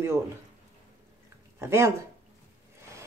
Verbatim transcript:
miolo. Tá vendo?